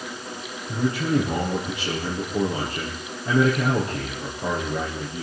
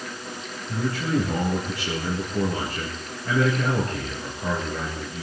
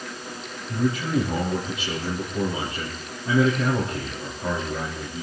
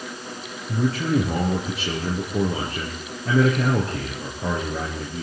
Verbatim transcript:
Returning home with the children before luncheon, I met a cavalcade of our party riding